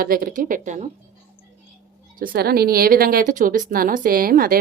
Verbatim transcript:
దగ్గరికి పెట్టాను. చూసారా నేను ఏ విధంగా అయితే చూపిస్తున్నానో సేమ్ అదే